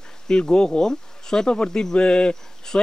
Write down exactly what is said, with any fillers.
We'll go home, swipe up at the uh, swipe